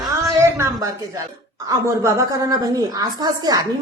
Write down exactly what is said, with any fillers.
एक नाम बात के चाल और बाबा कराना बहनी आसपास के आदमी